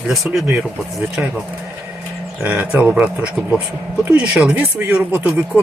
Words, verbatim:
Для солідної роботи, звичайно, треба брати трошки блок потужніше, але він свою роботу виконує.